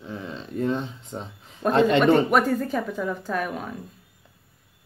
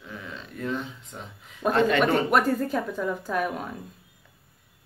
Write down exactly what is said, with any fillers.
Uh, you know, so what is, I, I what, is, what is the capital of Taiwan?